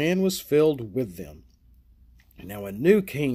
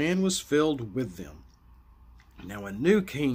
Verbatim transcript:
land was filled with them. Now a new king